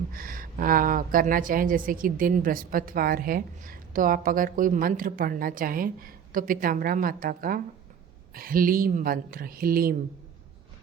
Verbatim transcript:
आ, करना चाहें, जैसे कि दिन बृहस्पतिवार है तो आप अगर कोई मंत्र पढ़ना चाहें तो पीताम्बरा माता का ह्लीम मंत्र, ह्लीम